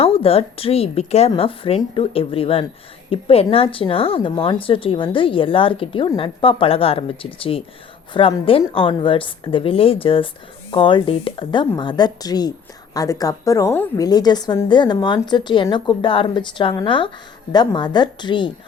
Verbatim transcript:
Now the tree became a friend to everyone. இப்போ என்னாச்சுன்னா அந்த மான்ஸ்டர் ட்ரீ வந்து எல்லார்கிட்டையும் நட்பாக பழக ஆரம்பிச்சிடுச்சு. From then onwards, the villagers called it the mother tree. அதுக்கப்புறம் வில்லேஜஸ் வந்து அந்த மான்ஸ்டர் ட்ரீ என்ன கூப்பிட ஆரம்பிச்சிட்டாங்கன்னா the mother tree.